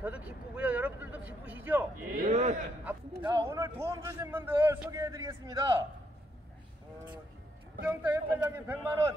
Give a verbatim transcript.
저도 기쁘고요. 여러분들도 기쁘시죠? 예. 자, 오늘 도움 주신 분들 소개해드리겠습니다. 어, 경태 햇발장님 백만 원.